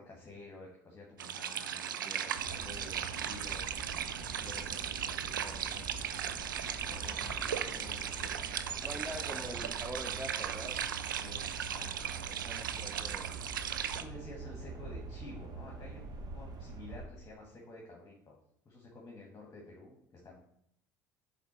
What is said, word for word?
casero, el que cocina tu mamá, no hay nada como el sabor de casa, ¿verdad? Tú decías el seco de chivo, ¿no? Acá hay un similar que se llama seco de cabrito. Eso se come en el norte de Perú, que están